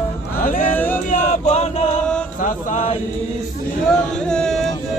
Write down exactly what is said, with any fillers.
Haleluya Bwana, sasa hii